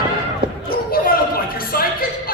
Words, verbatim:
You want to look like your sidekick?